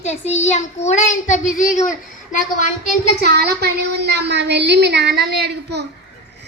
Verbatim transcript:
CM కూడా ఇంత బిజీగా నాకు వంటింట్లో చాలా పని ఉందమ్మా, వెళ్ళి మీ నాన్నని అడిగిపో.